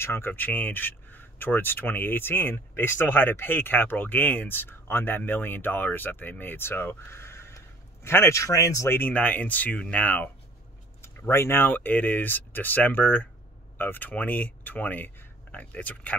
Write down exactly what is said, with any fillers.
chunk of change towards twenty eighteen, they still had to pay capital gains on that million dollars that they made. So kind of translating that into now. Right now, it is December of twenty twenty. It's kind